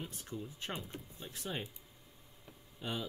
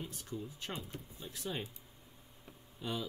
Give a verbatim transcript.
That's called a chunk, like so. Uh,